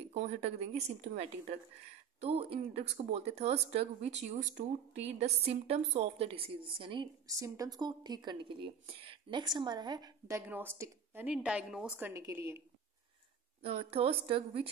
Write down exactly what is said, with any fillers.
कौन से ड्रग देंगे, सिम्टोमेटिक ड्रग। तो इन ड्रग्स को बोलते हैं thirst drug which use to treat the symptoms of the disease, यानी सिम्टम्स को ठीक करने के लिए। नेक्स्ट हमारा है डायग्नोस्टिक, यानी डायग्नोस करने के लिए। Thirst drug which